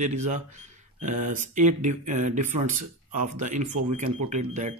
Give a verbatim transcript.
there is a uh, eight di uh, difference of the info we can put it that